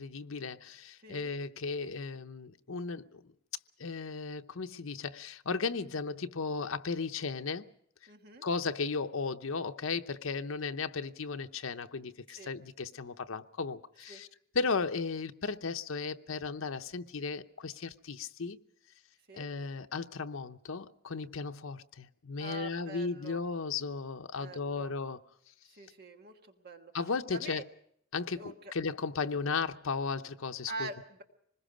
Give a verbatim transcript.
Credibile, Sì. ehm, che, ehm, un u ehm, come si dice, organizzano tipo apericene, Mh-mh. cosa che io odio, okay, perché non è né aperitivo né cena, quindi che che Sì. stai di che stiamo parlando? Comunque, Sì. però, ehm, il pretesto è per andare a sentire questi artisti, Sì. ehm, al tramonto con il pianoforte. Ah, bello. Meraviglioso, Bello. adoro. Sì, sì, molto bello. A volte A me c'è anche cu orga che li accompagni un'arpa o altre cose, scusa. Eh, b